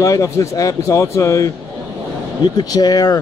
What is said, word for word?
Right of this app is also you could share